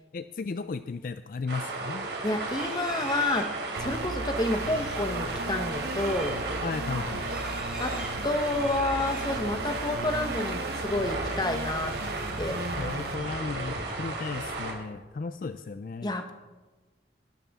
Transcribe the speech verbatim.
え、次どこ行ってみたいとかありますか？いや、今はそれこそちょっと今香港に来たのと、はいはい、あとはそうです、またポートランドにすごい行きたいなって。ポートランド行ってみたいですね。楽しそうですよね。いや